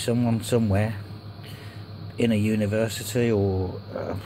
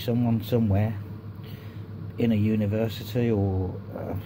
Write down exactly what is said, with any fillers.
someone somewhere in a university or uh,